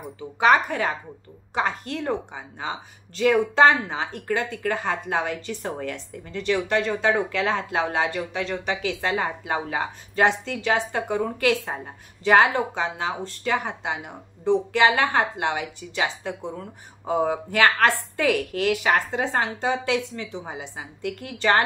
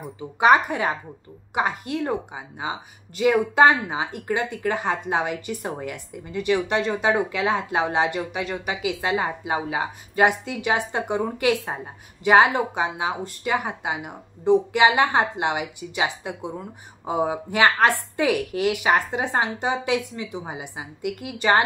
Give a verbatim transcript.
होतो का खराब होतो? काही लोकांना जेवताना इकडं तिकडं हात लावायची सवय असते. म्हणजे जेवता जेवता डोक्याला हात लावला, जेवता जेवता केसाला हात लावला, जास्तीत जास्त करून केसाला. ज्या लोकांना उष्ट्या हातानं डोक्याला हात लावायची जास्त करून हे असते, हे शास्त्र सांगतं, तेच मी तुम्हाला सांगते की ज्या